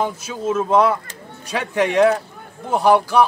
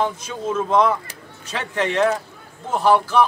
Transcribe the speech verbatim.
Alçı gruba, çeteye, bu halka